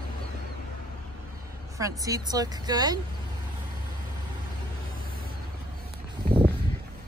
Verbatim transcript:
Front seats look good.